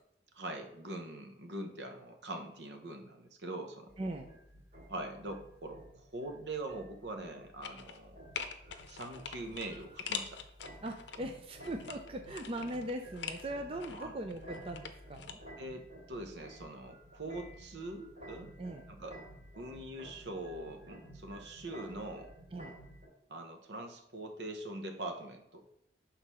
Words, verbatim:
はい、郡郡ってあの、カウンティの郡なんですけど、そのええ。はい、だから、これはもう僕はね、あの、サンキューメールを書きました。あ、え、すごくまめですね。それはどんどこに送ったんですか？えっとですね、その、交通ん？ええ。なんか、運輸省ん？その州の、ええ。あの、トランスポーテーションデパートメント。